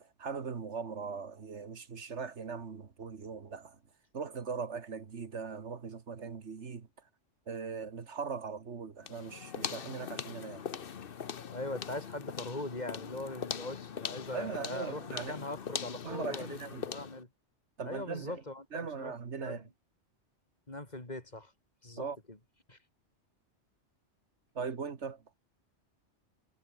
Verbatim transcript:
حابب المغامرة، ي- مش مش رايح ينام طول اليوم، لا. نروح نجرب أكلة جديدة، نروح نشوف مكان جديد. آه، نتحرك على طول، احنا مش مش رايحين هناك عشان ننام. ايوه، انت عايز حد فرهود يعني، اللي هو ما يقعدش عايز ايوه اروح ايوه يعني، مكان هخرج على هم طول رايحين والف ننام. واعمل. طب ما ايوه ننام بالظبط، هو انت مش ننام رايح عندنا ت- هنا. تنام في البيت، صح بالظبط اه. كده. طيب وانت؟